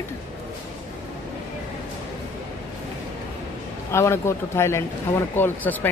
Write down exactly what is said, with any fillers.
I want to go to Thailand. I want to call suspend.